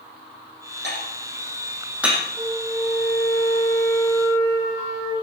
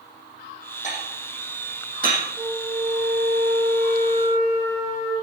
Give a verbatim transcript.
(no speech)